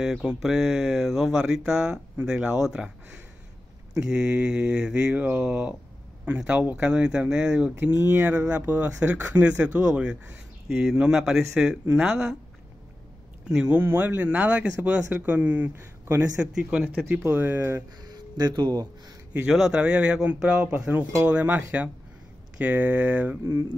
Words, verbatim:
Eh, compré dos barritas de la otra y digo, me estaba buscando en internet, digo, ¿qué mierda puedo hacer con ese tubo? Porque y no me aparece nada, ningún mueble, nada que se pueda hacer con, con, ese, con este tipo de, de tubo. Y yo la otra vez había comprado para hacer un juego de magia que